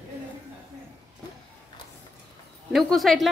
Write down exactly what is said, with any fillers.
నువ్వు కూర్చో ఇట్లా.